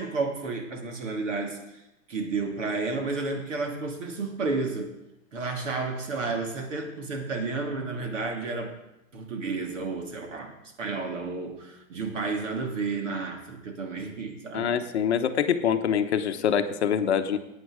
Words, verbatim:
qual foi as nacionalidades que deu para ela, mas eu lembro que ela ficou super surpresa. Ela achava que, sei lá, era setenta por cento italiano, mas na verdade era portuguesa, ou sei lá, espanhola, ou de um país nada a ver, na África também, sabe? Ah, sim, mas até que ponto também que a gente, será que isso é verdade, né?